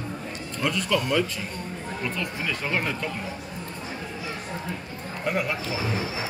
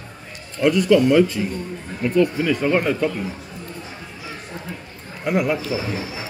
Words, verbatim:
I just got mochi. It's all finished. I got no topping. I don't like topping.